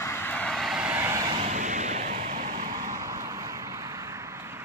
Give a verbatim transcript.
(no speech)